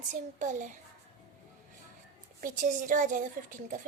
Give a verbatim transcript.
Simple है, पीछे zero आ जाएगा फिफ्टीन का।